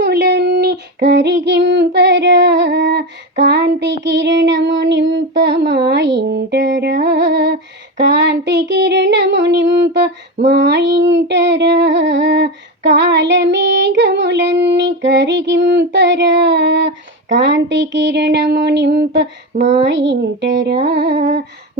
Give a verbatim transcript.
లన్ని కరిగింపరా, కాంతి కిరణము నింప మా ఇంటరా, కాంతి కిరణము నింప మా ఇంటరా, కాలమేఘములన్ని కరిగింపరా, కాంతి కిరణము నింప మా ఇంటరా.